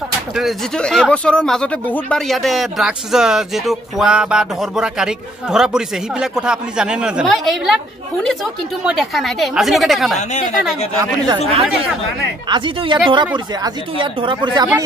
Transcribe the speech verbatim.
যেটো এবছৰৰ মাজতে বহুতবাৰ ইয়াতে ড্ৰাগছ যেটো খোৱা বা ধৰবৰা কাৰিক ধৰা পৰিছে হিবিলাক কথা আপুনি জানে না জানে মই এইবিলাক শুনিছো কিন্তু মই দেখা নাই দে আজিলৈকে দেখা নাই আপুনি জানে আজিতো ইয়াত ধৰা পৰিছে আজিতো ইয়াত ধৰা পৰিছে আপুনি